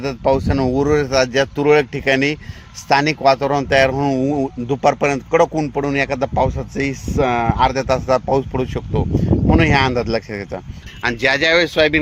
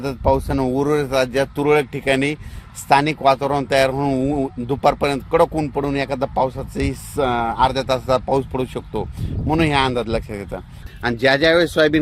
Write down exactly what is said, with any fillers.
पावसानं उर्वरित राज्यात तुरळक ठिकाणी स्थानिक वातावरण तयार होऊन दुपारपर्यंत कडक ऊन पडून एखादा पावसाचाही अर्ध्या तासाचा पाऊस पडू शकतो, म्हणून हा अंदाज लक्षात घ्यायचा. आणि ज्या ज्या वेळेस सोयाबीन